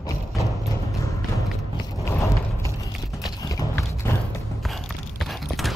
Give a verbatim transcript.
(no speech)